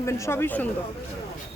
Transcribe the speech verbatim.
সবই সুন্দর।